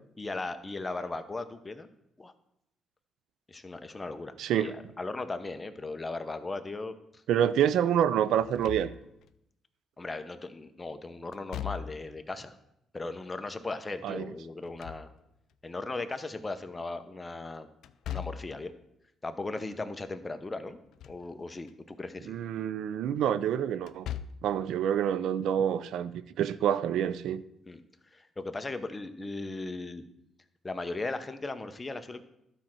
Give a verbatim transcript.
¿Y, a la, y en la barbacoa tú queda? Wow. Es una, es una locura. Sí. Al horno también, ¿eh? Pero la barbacoa, tío... ¿Pero tienes algún horno para hacerlo bien? Hombre, no, no tengo un horno normal de, de casa. Pero en un horno se puede hacer, tío. Ay, yo creo una... En horno de casa se puede hacer una, una, una morcilla bien. Tampoco necesita mucha temperatura, ¿no? ¿O, o sí? ¿O tú crees que sí? Mm, no, yo creo que no. Vamos, yo creo que no, no, no. O sea, en principio se puede hacer bien, sí. Mm. Lo que pasa es que el, el, la mayoría de la gente la morcilla la suele